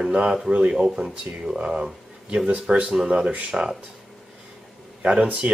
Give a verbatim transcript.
not really open to um, give this person another shot. I don't see